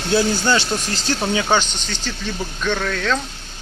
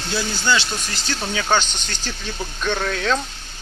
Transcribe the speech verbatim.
Я не знаю, что свистит, но мне кажется, свистит либо ГРМ,